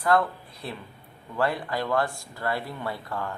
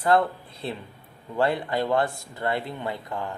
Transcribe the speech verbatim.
saw him while I was driving my car.